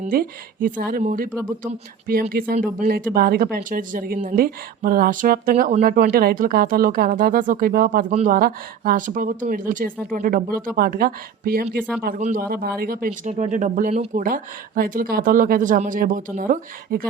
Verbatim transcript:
ఈసారి మోడీ ప్రభుత్వం పీఎం కిసాన్ డబ్బులను అయితే భారీగా పెంచడం జరిగిందండి. మన రాష్ట్ర వ్యాప్తంగా ఉన్నటువంటి రైతుల ఖాతాల్లోకి అన్నదాత సుఖీభావ పథకం ద్వారా రాష్ట్ర ప్రభుత్వం విడుదల చేసినటువంటి డబ్బులతో పాటుగా పీఎం కిసాన్ పథకం ద్వారా భారీగా పెంచినటువంటి డబ్బులను కూడా రైతుల ఖాతాల్లోకి అయితే జమ చేయబోతున్నారు. ఇక